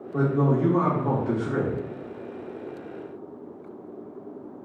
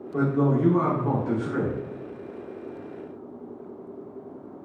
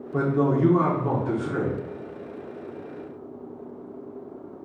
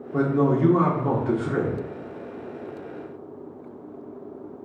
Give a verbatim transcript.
But no, you are not afraid.